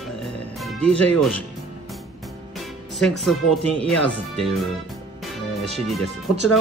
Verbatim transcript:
えー、ディージェー 幼児 Thanks フォーティーン Years っていう、えー、シーディー です。こちら